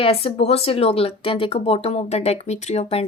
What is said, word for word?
ऐसे बहुत से लोग लगते हैं। देखो बॉटम ऑफ द डेक भी थ्री ऑफ पेंटिकल्स